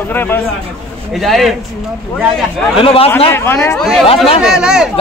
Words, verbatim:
चलो बात ना बात ना